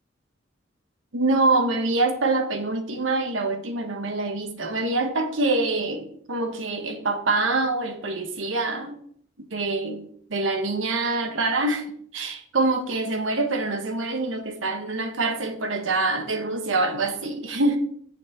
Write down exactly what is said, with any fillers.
No, me vi hasta la penúltima y la última no me la he visto. Me vi hasta que como que el papá o el policía de, de la niña rara como que se muere, pero no se muere, sino que está en una cárcel por allá de Rusia o algo así.